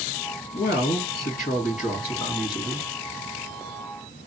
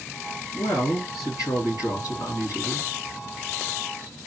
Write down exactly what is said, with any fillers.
"Well," said Charley Dross uneasily.